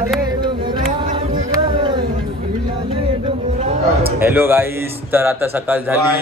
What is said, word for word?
Hello guys, तर आता सकाळ झाली.